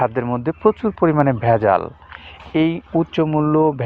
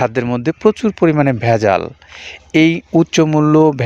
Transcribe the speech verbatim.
খাদ্যের মধ্যে প্রচুর পরিমাণে ভেজাল। এই উচ্চ মূল্য